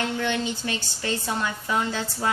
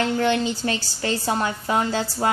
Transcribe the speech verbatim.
I really need to make space on my phone. That's why